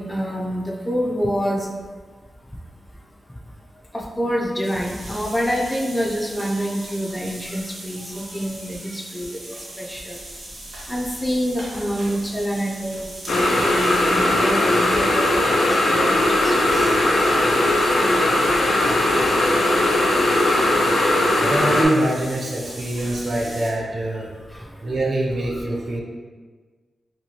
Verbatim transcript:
Um, the food was, of course, divine. Uh, but I think uh, just wandering through the ancient streets, looking at the history was special. And seeing um, Chelanatos What can you imagine its experience like that uh, really make you feel